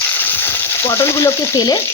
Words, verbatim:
পটলগুলোকে তেলে